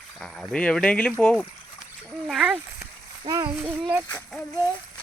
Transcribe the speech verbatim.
അത് എവിടെയെങ്കിലും പോവും.